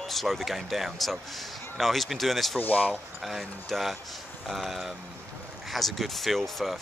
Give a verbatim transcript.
slow the game down. So, you know, he's been doing this for a while and uh, um, has a good feel for,